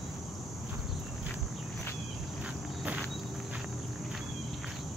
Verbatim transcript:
(no speech)